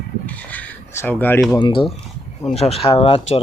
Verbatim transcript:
সব গাড়ি বন্ধ, সব সারা রাত চলে।